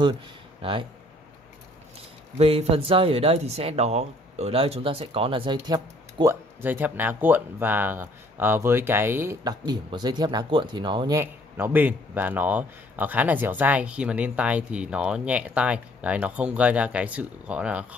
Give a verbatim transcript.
hơn. Đấy. Về phần dây ở đây thì sẽ đó, ở đây chúng ta sẽ có là dây thép cuộn, dây thép ná cuộn, và à, với cái đặc điểm của dây thép ná cuộn thì nó nhẹ, nó bền và nó à, khá là dẻo dai, khi mà lên tay thì nó nhẹ tay. Đấy, nó không gây ra cái sự gọi là